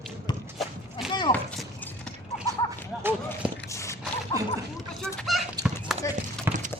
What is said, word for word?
Andeo! Puta, shoot!